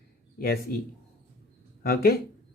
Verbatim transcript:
S E. Okay.